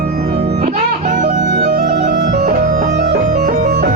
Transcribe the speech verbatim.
(no speech)